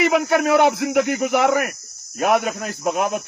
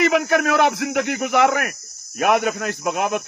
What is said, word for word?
बनकर में और आप जिंदगी गुजार रहे हैं। याद रखना, इस बगावत